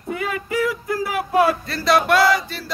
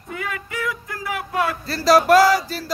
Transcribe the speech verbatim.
जिंदाबाद जिंदाबाद जिंदाबाद।